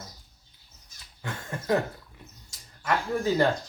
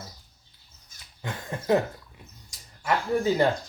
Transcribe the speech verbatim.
อัดด้วยดินะ